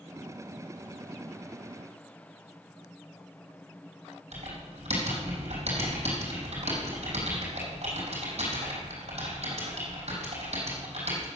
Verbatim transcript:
(no speech)